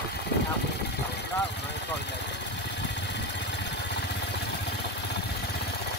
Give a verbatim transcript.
Aku tahu,